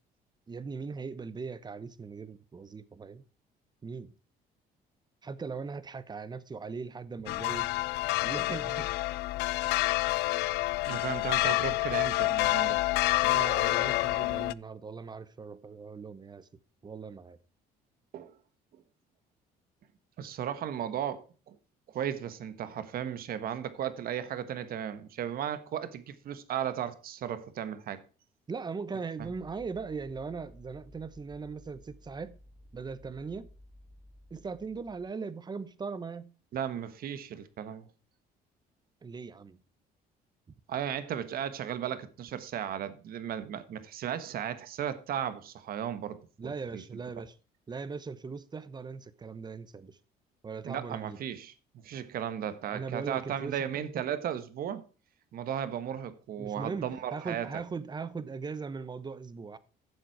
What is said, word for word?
يا ابني مين هيقبل بيا كعريس من غير وظيفه؟ فاهم؟ مين؟ حتى لو انا هضحك على نفسي وعليه لحد ما اتجوز. انا فاهم كده، انت هتروح كده امتى؟ النهارده والله ما عارف اروح اقول لهم ايه يا سيدي، والله ما عارف. الصراحة الموضوع كويس، بس انت حرفيا مش هيبقى عندك وقت لأي حاجة تانية. تمام، مش هيبقى معاك وقت تجيب فلوس أعلى تعرف تتصرف وتعمل حاجة. لا ممكن انت هيبقى فاهم؟ معايا بقى، يعني لو انا زنقت نفسي ان انا انام مثلا ست ساعات بدل ثمانية، الساعتين دول على الاقل هيبقوا حاجه محترمه معايا. لا، مفيش الكلام ده. ليه يا عم؟ أيوة، يعني انت بتبقى قاعد شغال بقالك اتناشر ساعة على ما, ما, ما تحسبهاش ساعات، تحسبها التعب والصحيان برضه لا يا في باشا، لا يا في باشا، لا يا باشا، الفلوس تحضر، انسى الكلام ده، انسى يا باشا، ولا تعب لا، ولا نيل. مفيش مفيش الكلام ده. انت انا بقول لك هتقعد تعمل ده الفلوس يومين تلاتة أسبوع، الموضوع هيبقى مرهق مش مهم، وهتدمر هاخد حياتك. هاخد هاخد اجازه من الموضوع اسبوع.